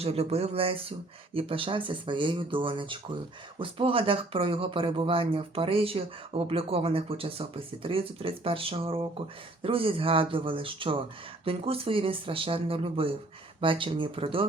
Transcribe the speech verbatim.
любив Лесю і пишався своєю донечкою. У спогадах про його перебування в Парижі, опублікованих у часописі тридцять тридцять першого року, друзі згадували, що доньку свою він страшенно любив, бачив в ній продовження